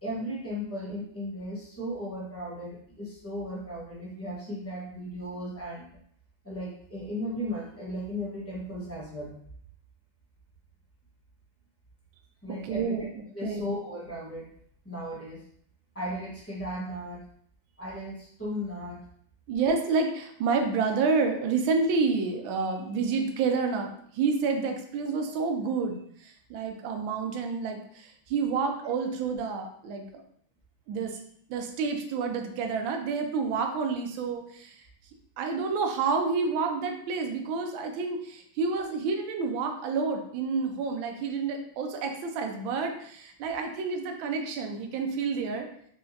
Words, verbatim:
every temple in India is so overcrowded, is so overcrowded. If you have seen that videos, and like i- in every month, and like in every temples as well, like Okay, every temple is so okay. overcrowded nowadays. Either it's Kedarnath, either it's Tumnath. Yes, like my brother recently uh, visit Kedarnath. He said the experience was so good, like a mountain. Like he walked all through the like the the steps toward the Kedarnath. They have to walk only. So he- I don't know how he walked that place, because I think he was he didn't walk alone in home. Like he didn't also exercise, but like I think it's the connection he can feel there.